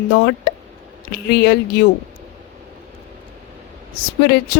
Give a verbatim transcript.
not real you. Spiritual